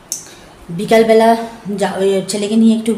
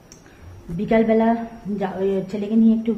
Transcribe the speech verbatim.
বিকালবেলা যা ছেলেকে নিয়ে একটু